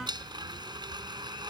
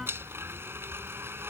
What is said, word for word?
(no speech)